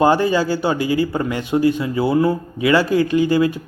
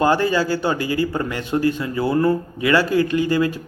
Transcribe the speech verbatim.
ਪਾ ਦੇ ਜਾ ਕੇ ਤੁਹਾਡੀ ਜਿਹੜੀ ਪਰਮੈਸੋ ਦੀ ਸੰਜੋਨ ਨੂੰ, ਜਿਹੜਾ ਕਿ ਇਟਲੀ ਦੇ ਵਿੱਚ